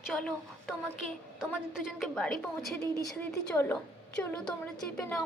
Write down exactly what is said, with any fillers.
চলো তোমাকে তোমাদের দুজনকে বাড়ি পৌঁছে দিই। দিশা দিদি চলো চলো তোমরা চেপে নাও।